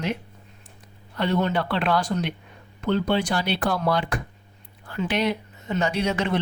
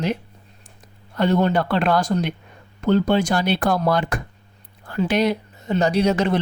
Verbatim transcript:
అదిగోండి అక్కడ రాసుంది పుల్ పర్ జానే కా మార్గ్ అంటే నది దగ్గర